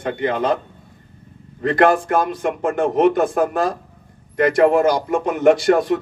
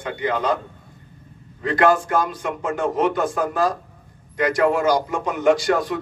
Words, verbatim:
साठी आलात. विकास काम संपन्न होत असताना त्याच्यावर आपलं पण लक्ष असू